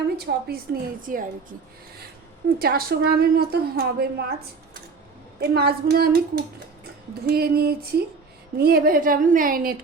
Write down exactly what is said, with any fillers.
আমি ছ পিস নিয়েছি আর কি, চারশো গ্রামের মতো হবে মাছ। এই মাছগুলো আমি কুট ধুয়ে নিয়েছি, নিয়ে এবার এটা আমি ম্যারিনেট